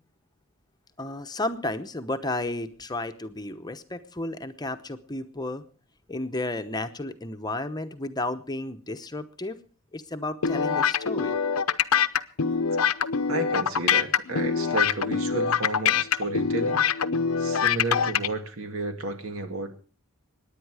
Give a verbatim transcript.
Uh, sometimes, but I try to be respectful and capture people in their natural environment without being disruptive. It's about telling a story. I can see that. Uh, it's like a visual form of storytelling, similar to what we were talking about